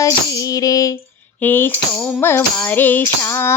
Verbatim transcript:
રે હે સોમવારે શા